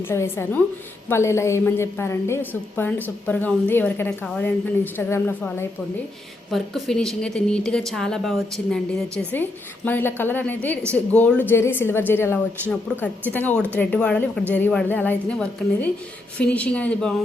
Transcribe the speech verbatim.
ఇంట్లో వేశాను. వాళ్ళు ఇలా ఏమని చెప్పారండి, సూపర్ అంటే సూపర్గా ఉంది, ఎవరికైనా కావాలంటే నేను ఇన్స్టాగ్రామ్లో ఫాలో అయిపోండి. వర్క్ ఫినిషింగ్ అయితే నీట్గా చాలా బాగా వచ్చిందండి. ఇది వచ్చేసి మనం ఇలా కలర్ అనేది గోల్డ్ జరీ సిల్వర్ జరీ అలా వచ్చినప్పుడు ఖచ్చితంగా ఒకటి థ్రెడ్ వాడాలి, ఒకటి జరీ వాడాలి, అలా అయితేనే వర్క్ అనేది ఫినిషింగ్ అనేది బాగుంటుంది.